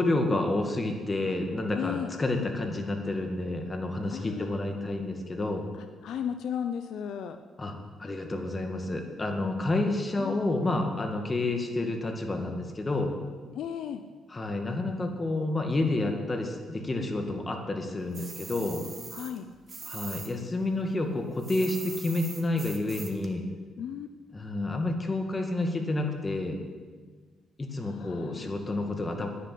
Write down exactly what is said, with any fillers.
量が多すぎて、なんだか疲れた感じになってるんで、あの、お話聞いてもらいたいんですけど。はい、もちろんです。あ、ありがとうございます。あの、会社を、まあ、あの、経営してる立場なんですけど、ええ。はい、なかなかこう、まあ、家でやったりすできる仕事もあったりするんですけど、はい。はい、休みの日をこう固定して決めてないがゆえに、うん。うん、あんまり境界線が引けてなくて、いつもこう仕事のことが頭